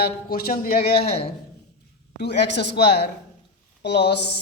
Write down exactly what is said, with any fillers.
question दिया गया है टू एक्स स्क्वायर प्लस